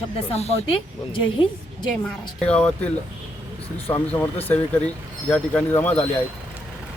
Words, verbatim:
शब्द संपवते. जय हिंद, जय महाराष्ट्र. गावातील श्री स्वामी समर्थ सेवेकरी या ठिकाणी जमा झाले आहेत.